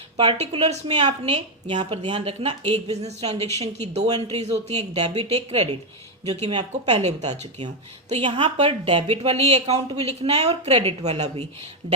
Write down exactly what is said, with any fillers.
Particulars में आपने यहाँ पर ध्यान रखना, एक बिजनेस ट्रांजेक्शन की दो एंट्रीज होती हैं, एक डेबिट एक क्रेडिट, जो कि मैं आपको पहले बता चुकी हूँ। तो यहाँ पर डेबिट वाली अकाउंट भी लिखना है और क्रेडिट वाला भी।